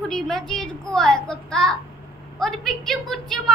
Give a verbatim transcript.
free में चीज को आया करता और पिक्की कुछ